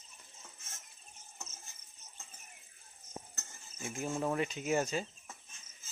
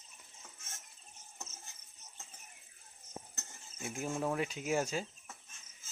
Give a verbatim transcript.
এদিকে মোটামুটি ঠিকই আছে।